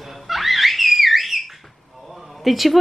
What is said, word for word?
Deci